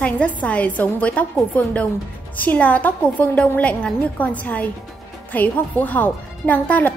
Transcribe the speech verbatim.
xanh rất dài giống với tóc của Vương Đồng, chỉ là tóc của Vương Đồng lại ngắn như con trai. Thấy Hoắc Vũ Hạo, nàng ta lập